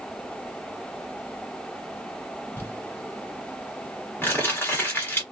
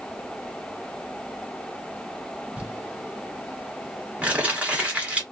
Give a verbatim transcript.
(no speech)